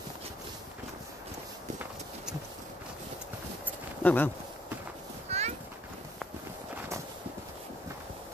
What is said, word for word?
Oh well.